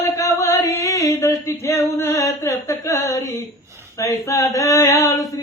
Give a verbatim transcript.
दृष्टी ठेवून तृप्त करी तैसा दयाळू